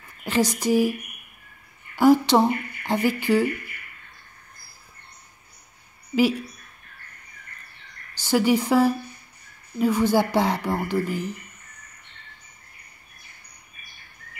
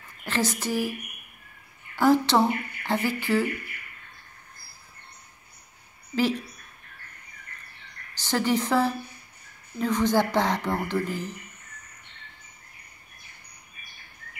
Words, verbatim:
rester un temps avec eux, mais ce défunt ne vous a pas abandonné.